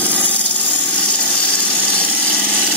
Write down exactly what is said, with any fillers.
(no speech)